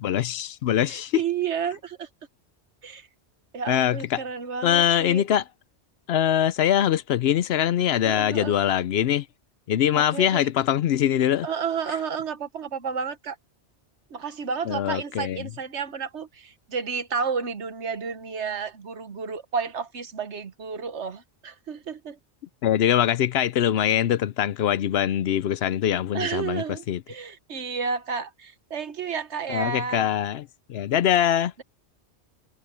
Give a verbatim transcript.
Bales, bales. Iya. Ya Eh, ampun, Kak, keren banget eh, sih. ini Kak, eh, saya harus pergi nih sekarang nih, ada Heeh, heeh. jadwal lagi nih. Jadi maaf Oke, ya, oke. harus dipotong di sini dulu. Heeh, heeh, heeh, nggak apa-apa, nggak apa-apa banget, Kak. Makasih banget loh, Kak, Oke. insight-insight-nya. Ampun, aku jadi tahu nih dunia-dunia guru-guru, point of view sebagai guru loh. Saya juga makasih Kak, itu lumayan tuh tentang kewajiban di perusahaan itu, ya ampun susah banget pasti itu. Iya, Kak. Thank you ya, Kak ya. Oke Kak, ya dadah.